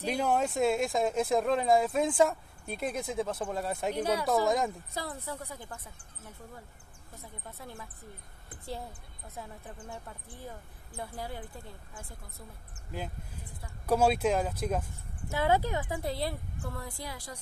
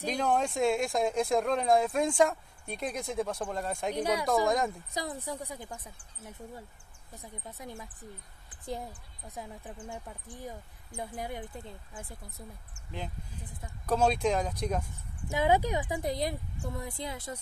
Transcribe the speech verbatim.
sí. vino ese, ese, ese error en la defensa. ¿Y qué, qué se te pasó por la cabeza? Hay que ir con todo adelante. Son, son cosas que pasan en el fútbol. Cosas que pasan y más si, si es, o sea, nuestro primer partido, los nervios, viste, que a veces consumen. Bien. Entonces está. ¿Cómo viste a las chicas? La verdad que bastante bien. Como decía, yo